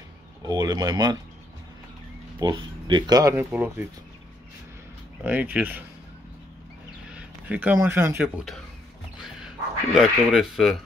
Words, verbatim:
ouăle mai mari, post de carne folosit. Aici și cam așa a început. Și dacă vreți să